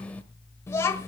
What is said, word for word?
Yes.